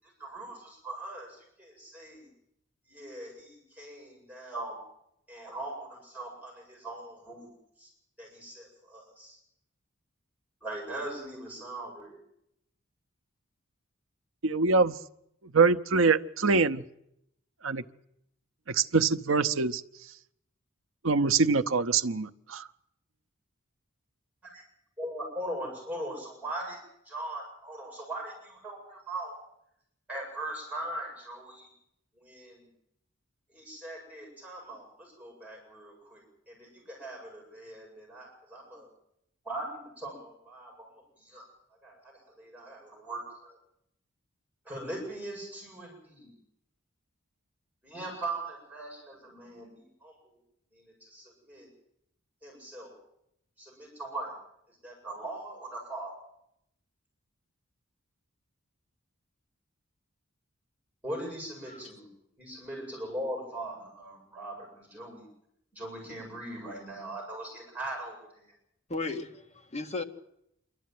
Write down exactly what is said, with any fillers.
if the rules was for us, you can't say, yeah, he came down and humbled himself under his own rules that he set for us. Like, that doesn't even sound real. Yeah, we have very clear, plain and explicit verses. Oh, I'm receiving a call just a moment. Hold on, hold on. So why did John, hold on, so why did you help him out at verse nine, Joey, when he sat there in time out? Let's go back real quick, and then you can have it there, and then I, because I'm a, why are you talking about Bible? I'm gonna be up. I got, I got laid out. I got to go to work. Philippians two indeed, being found in fashion as a man, he humbled, meaning to submit himself. Submit to what? Is that the law or the Father? What did he submit to? He submitted to the law of the Father, um, Robert, because Joey, Joey can't breathe right now. I know it's getting hot over there. Wait, you said